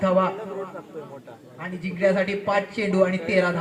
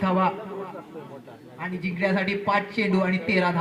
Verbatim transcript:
आणि जिंकण्यासाठी पाच चेंडू आणि तेरा